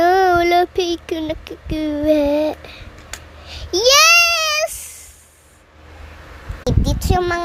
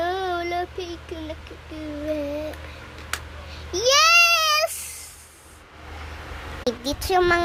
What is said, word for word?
le pays que le Yes! Dito yung mga